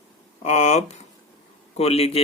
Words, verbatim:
of colligated